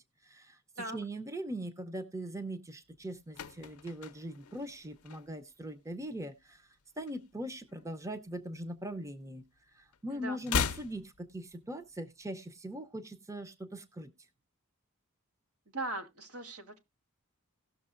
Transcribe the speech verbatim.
С Так. течением времени, когда ты заметишь, что честность э, делает жизнь проще и помогает строить доверие, станет проще продолжать в этом же направлении. Мы Да. можем обсудить, в каких ситуациях чаще всего хочется что-то скрыть. Да, слушай, вот